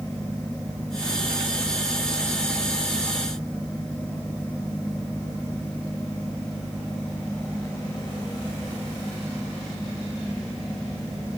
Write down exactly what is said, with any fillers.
(no speech)